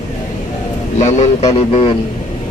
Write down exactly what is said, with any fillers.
Lamun kalibun